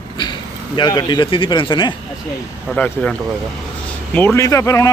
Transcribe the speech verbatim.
ਜਦ ਗੱਡੀ ਲੱਤੀ ਸੀ ਪ੍ਰਿੰਸ ਨੇ ਸਾਡਾ ਐਕਸੀਡੈਂਟ ਹੋਇਆ। ਮੂਰਲੀ ਤਾਂ ਫਿਰ ਹੁਣ